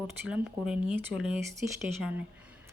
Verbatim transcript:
করছিলাম, করে নিয়ে চলে এসেছি স্টেশনে।